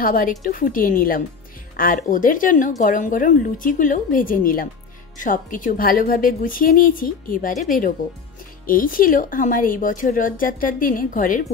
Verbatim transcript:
খাবার একটু ফুটিয়ে নিলাম আর ওদের জন্য গরম গরম লুচিগুলো ভেজে নিলাম। সব কিছু ভালোভাবে গুছিয়ে নিয়েছি, এবারে বেরোবো। এই ছিল আমার এই বছর রথযাত্রার দিনে ঘরের